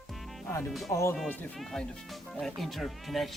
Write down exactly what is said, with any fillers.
and there was all those different kind of uh, interconnections.